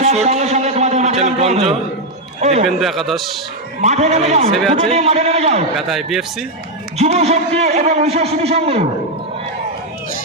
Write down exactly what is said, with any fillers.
গঞ্জ দীপেন্দ্র একাদশ হিসেবে আছে গাথায় বিএফসি যুব শক্তি এবং ঐশ্বর স্মৃতি সংঘ।